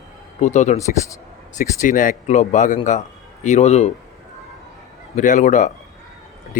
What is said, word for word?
two thousand six sixteen యాక్ట్లో భాగంగా ఈరోజు మిర్యాలగూడ